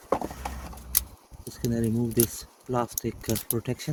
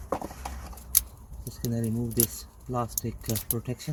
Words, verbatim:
Just gonna remove this plastic uh, protection.